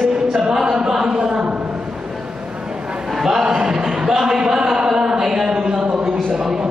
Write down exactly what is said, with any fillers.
sa batang bahay pa lang. Bahay bata pa lang ay nandun ng pag-uwi sa Panginoon.